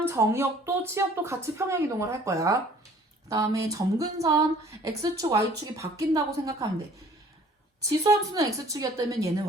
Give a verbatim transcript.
정역도 치역도 같이 평행이동을 할 거야. 그 다음에 점근선 X축, Y축이 바뀐다고 생각하면 돼. 지수함수는 X축이었다면 얘는